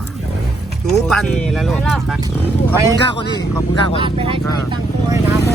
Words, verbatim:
หนูปั่นแล้วลูกขอบคุณค่าคนนี้ขอบคุณค่าคนไปให้ใครตั้งโค้ให้นะ